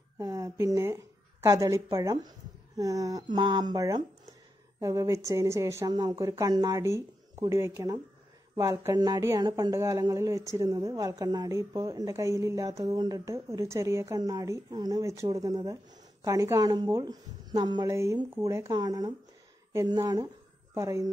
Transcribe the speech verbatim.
പിന്നെ കദളിപ്പഴം, മാമ്പഴം വെച്ചതിന് ശേഷം നമുക്കൊരു കണ്ണാടി കൂടി വയ്ക്കണം. വാൽക്കണ്ണാടിയാണ് പണ്ട് കാലങ്ങളിൽ വെച്ചിരുന്നത്. വാൽക്കണ്ണാടി ഇപ്പോൾ എൻ്റെ കയ്യിലില്ലാത്തത് കൊണ്ടിട്ട് ഒരു ചെറിയ കണ്ണാടി ആണ് വെച്ചു കൊടുക്കുന്നത്. കണി കാണുമ്പോൾ നമ്മളെയും കൂടെ കാണണം എന്നാണ് പറയുന്നത്.